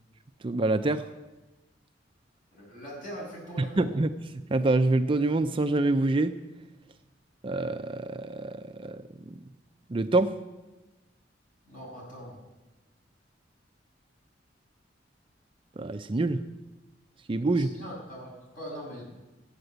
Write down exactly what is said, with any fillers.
Tout- bah, la Terre. La Terre, elle fait le tour du monde. Attends, je fais le tour du monde sans jamais bouger. Euh, Le temps? Non, attends. Bah, c'est nul. Parce qu'il bouge. C'est bien. t'as- quoi, non, mais